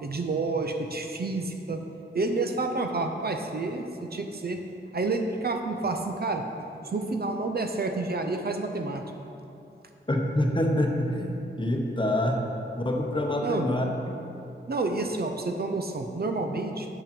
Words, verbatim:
de lógica, de física. Ele mesmo fala pra mim, rapaz, você, você tinha que ser. Aí ele me fala assim, cara, se no final não der certo a engenharia, faz matemática. E tá, logo pra matemática. Não, não, e assim, ó, pra você ter uma noção, normalmente,